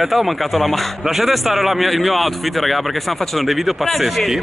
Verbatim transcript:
In realtà ho mancato la mano. Lasciate stare la mia, il mio outfit, raga, perché stiamo facendo dei video pazzeschi.